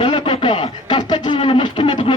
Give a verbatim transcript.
నెలకొక కష్టజీవులు ముష్టి మెతుకులు